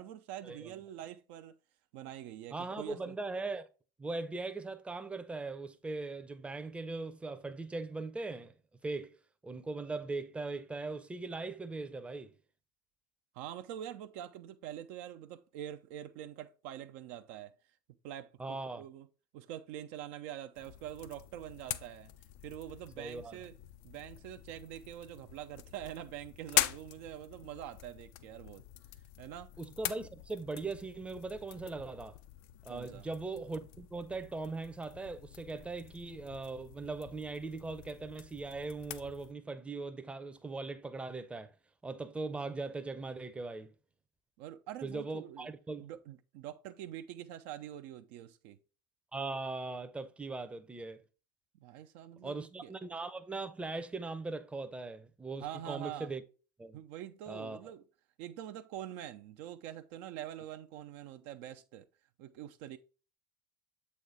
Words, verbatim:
वो शायद सही बात रियल है। लाइफ पर बनाई गई है हाँ कि हाँ, कोई वो ऐसा। बंदा है, वो एफ बी आई के साथ काम करता है उस पे, जो बैंक के जो फ- फर्जी चेक्स बनते हैं फेक, उनको मतलब देखता देखता है, उसी की लाइफ पे बेस्ड है भाई। हाँ मतलब यार वो क्या क्या- मतलब पहले तो यार मतलब एयर एयरप्लेन का पायलट बन जाता है। फ्लाई प- प- हाँ प- उसका प्लेन चलाना भी आ जाता है, उसके बाद वो डॉक्टर बन जाता है। फिर वो मतलब सही बैंक से बात है। बैंक से जो चेक दे के वो जो घपला करता है ना बैंक के साथ, वो मुझे मतलब मजा आता है देख के यार बहुत, है ना। उसका भाई सबसे बढ़िया सीन मेरे को पता है कौन सा लगा था? कौन अ, सा? जब वो होटल में होता है, टॉम हैंक्स आता है, उससे कहता है कि अ, मतलब अपनी आई डी दिखाओ, तो कहता है मैं सी आई ए हूँ, और वो अपनी फर्जी वो दिखा, उसको वॉलेट पकड़ा देता है, और तब तो वो भाग जाता है चकमा दे के भाई। और अरे फिर वो जब वो तो कार्ड खोल, डॉ- डॉक्टर की बेटी के साथ शादी हो रही होती है उसकी। हाँ तब की बात होती है। भाई साहब और मतलब उसने क्या। अपना नाम अपना फ्लैश के नाम पे रखा होता है, वो हाँ उसकी हाँ कॉमिक से हाँ, देख। वही तो हाँ मतलब एकदम मतलब कॉनमैन जो कह सकते हो ना, लेवल वन कॉनमैन होता है बेस्ट, उस तरीके।